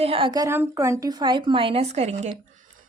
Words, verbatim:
अगर हम twenty five minus करेंगे